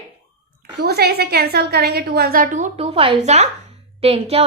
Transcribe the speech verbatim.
to से इसे cancel करेंगे, टू वन जा टू, टू फाइव जा टेन, क्या